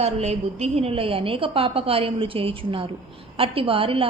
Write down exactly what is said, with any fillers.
వారులై బుద్ధిహీనులై అనేక పాపకార్యములు చేయుచున్నారు. అట్టి వారిలా